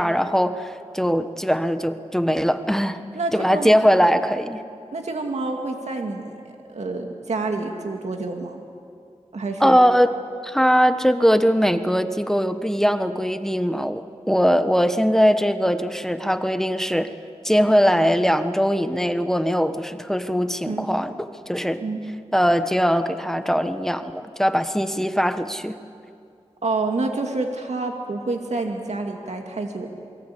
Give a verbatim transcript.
然后就基本上就就就没了，就把它接回来可以。那这个猫会在你呃家里住多久吗？还是呃，它这个就每个机构有不一样的规定嘛。我我现在这个就是它规定是接回来两周以内，如果没有就是特殊情况，就是呃就要给它找领养了，就要把信息发出去。哦，那就是它不会在你家里待太久。